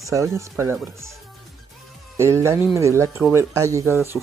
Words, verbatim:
Sabias palabras. El anime de Black Clover ha llegado a su